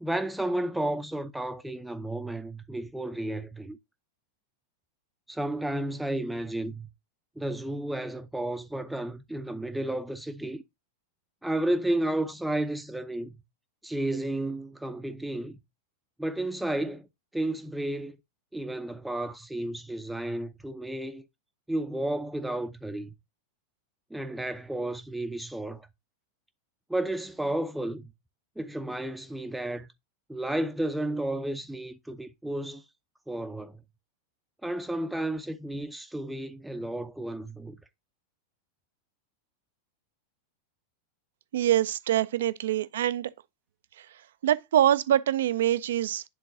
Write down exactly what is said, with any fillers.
When someone talks or talking a moment before reacting, sometimes I imagine the zoo as a pause button in the middle of the city. Everything outside is running, chasing, competing, but inside things breathe. Even the path seems designed to make you walk without hurry. And that pause may be short, but it's powerful. It reminds me that life doesn't always need to be pushed forward, and sometimes it needs to be allowed to unfold. Yes, definitely. And that pause button image is